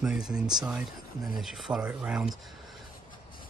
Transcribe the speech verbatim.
smooth and inside, and then as you follow it around,